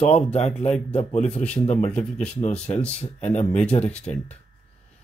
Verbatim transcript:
stop that, like the proliferation, the multiplication of cells, and a major extent.